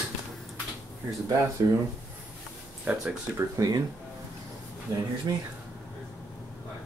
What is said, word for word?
Here's the bathroom. That's like super clean. Then here's me.